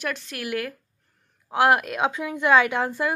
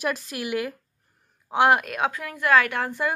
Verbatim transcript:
चटसीले. Uh, option is the right answer.